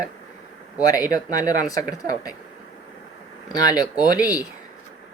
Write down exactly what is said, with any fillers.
പോരാ, ഇരുപത്തിനാല് റൺസൊക്കെ എടുത്താവട്ടെ. നാല് കോഹ്ലി